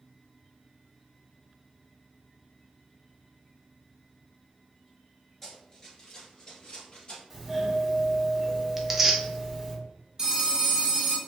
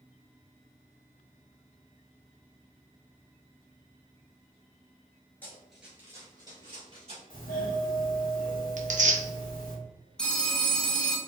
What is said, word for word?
(no speech)